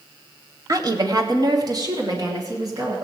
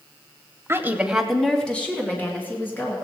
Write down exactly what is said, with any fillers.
I even had the nerve to shoot him again as he was going.